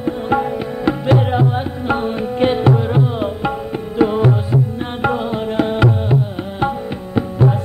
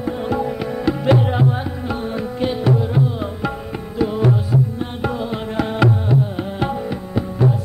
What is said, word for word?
(no speech)